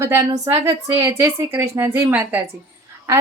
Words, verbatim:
બધાનું સ્વાગત છે. જય શ્રી કૃષ્ણ, જય માતાજી.